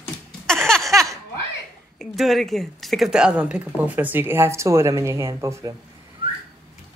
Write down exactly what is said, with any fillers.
What? Do it again. Pick up the other one. Pick up both of them. So you have two of them in your hand, both of them.